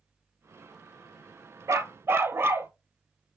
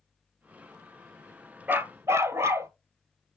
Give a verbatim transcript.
(no speech)